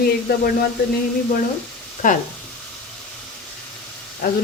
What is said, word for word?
एकदा बनवाल तर नेहमी बनवून खाल.